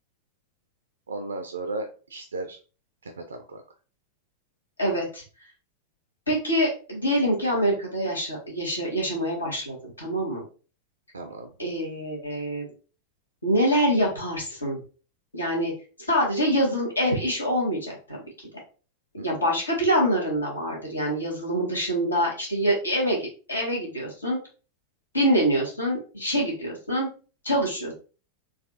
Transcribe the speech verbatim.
Ondan sonra işler tepetaklak. Evet. Peki, diyelim ki Amerika'da yaşa yaşa yaşamaya başladın, tamam mı? Tamam. Eee, neler yaparsın? Yani sadece yazılım, ev işi olmayacak tabii ki de. Hı Ya, hı. başka planların da vardır. Yani yazılım dışında, işte, ya eve gi eve gidiyorsun, dinleniyorsun, işe gidiyorsun, çalışıyorsun.